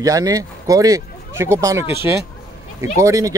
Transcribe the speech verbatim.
Γιάννη, κόρη, σήκω πάνω κι εσύ. Η κόρη είναι και